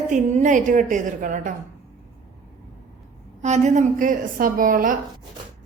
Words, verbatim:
തിന്നായിട്ട് cut ചെയ്തെടുക്കണം കേട്ടോ. ആദ്യം നമുക്ക് സബോള